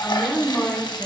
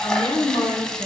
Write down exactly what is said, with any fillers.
Remember